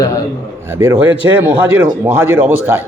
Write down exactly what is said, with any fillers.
বের হয়েছে মুহাজির মুহাজির অবস্থায়।